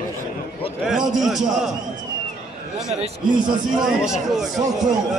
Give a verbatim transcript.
Mladića, izazivač Sokol.